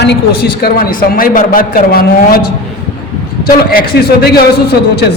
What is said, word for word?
ની કોશિશ કરવાની, સમય બરબાદ કરવાનો જ. ચલો એક્સી શોધી ગયો, હવે શું શોધવું છે?